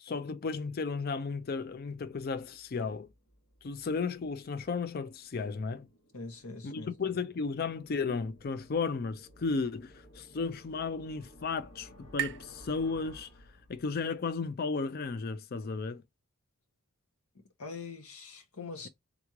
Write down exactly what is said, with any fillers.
Só que depois meteram já muita, muita coisa artificial. Tudo sabemos que os Transformers são artificiais, não é? Sim, sim, Mas sim. depois aquilo já meteram Transformers que se transformavam em fatos para pessoas. Aquilo já era quase um Power Ranger, estás a ver? Ai, como assim?